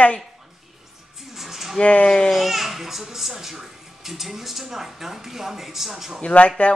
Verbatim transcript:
Yay! Yay! Hits of the century continues tonight, nine p m eight Central. You like that?